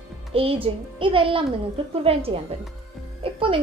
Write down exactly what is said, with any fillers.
Ageing, ഇതെല്ലാം നിങ്ങൾക്ക് prevent ചെയ്യാൻ പറ്റും. ഇപ്പോൾ